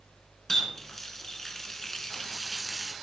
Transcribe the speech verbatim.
(no speech)